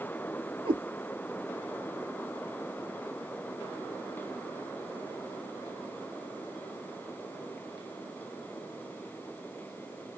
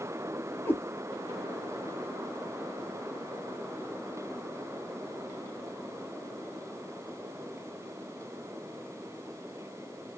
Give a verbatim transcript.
(no speech)